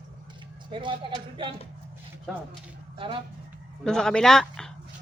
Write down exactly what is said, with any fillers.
Pero ata ka dyan. Saan? Sarap. Doon sa kabila.